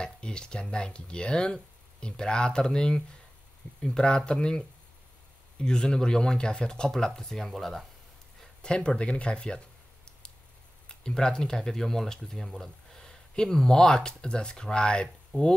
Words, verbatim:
eshitgandan keyin imperatorning imperatorning yuzini bir yomon kayfiyat qoplab degan bo'ladi. Temper degani kayfiyat. Imperatorning kayfiyati yomonlashdi degan bo'ladi. He mocked the scribe. U